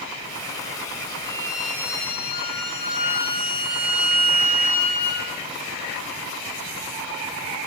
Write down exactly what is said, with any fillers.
(no speech)